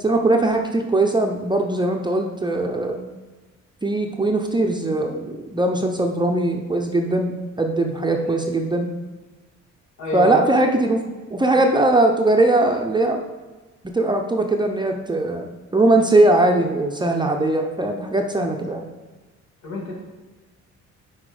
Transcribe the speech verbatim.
السينما الكورية فيها حاجات كتير كويسة برضو زي ما انت قلت. آه، في كوين اوف تيرز، ده مسلسل درامي كويس جدا، قدم حاجات كويسة جدا. ايوه فلا في حاجات كتير، وف- وفي حاجات بقى تجارية اللي هي بتبقى مكتوبة كده ان هي ت- رومانسية عادي سهلة عادية، فاهم، حاجات سهلة كده. طب انت